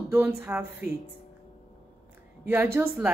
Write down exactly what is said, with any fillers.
don't have faith. You are just like